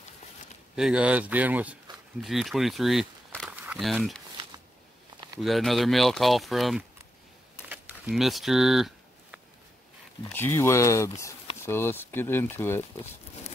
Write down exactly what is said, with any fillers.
Hey guys, Dan with G twenty-three, and we got another mail call from Mister G-Webs. So let's get into it. Let's